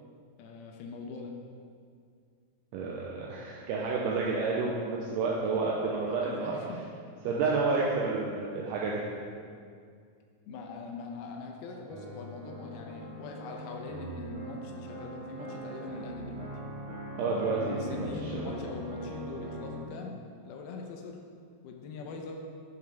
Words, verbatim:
آه، في الموضوع ده؟ آه، كان حاجة بمزاج الأهلي، وفي نفس الوقت هو قدم إرضاء إن هو صدقني هو هيكسب ال- الحاجة دي. ما انا ما انا انا كده كده- بص، هو الموضوع م- يعني واقف على حوالين ان الماتش اللي شغال ده، هو في ماتش تقريبا للاهلي دلوقتي. اه دلوقتي في ماتش مستنيين الشغال. الماتش او الماتشين دول يخلصوا كام. لو الاهلي خسر والدنيا بايظه،